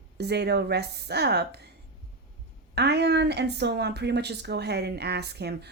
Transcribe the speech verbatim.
Zato rests up, Aion and Solon pretty much just go ahead and ask him,